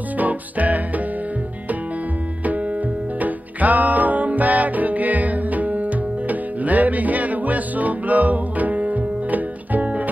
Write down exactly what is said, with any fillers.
smokestack. Come back again, let me hear the whistle blow.